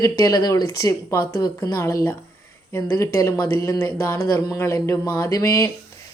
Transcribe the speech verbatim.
കിട്ടിയാലും അത് ഒളിച്ച് പാത്തു വെക്കുന്ന ആളല്ല. എന്ത് കിട്ടിയാലും അതിൽ നിന്ന് ദാനധർമ്മങ്ങൾ എൻ്റെ ഉമ്മ ആദ്യമേ